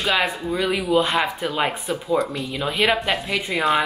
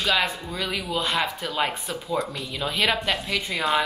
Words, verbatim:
You guys really will have to like support me, you know, hit up that Patreon